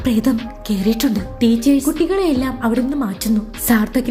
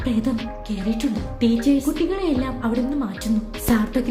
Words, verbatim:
പ്രേതം കേറിയിട്ടുണ്ട്. ടീച്ചേഴ്സ് കുട്ടികളെയെല്ലാം അവിടെ നിന്ന് മാറ്റുന്നു. സാർത്ഥക്